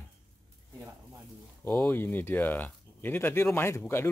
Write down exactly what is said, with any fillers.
Ini Pak, rumah dulu. Oh ini dia. Ini tadi rumahnya dibuka dulu.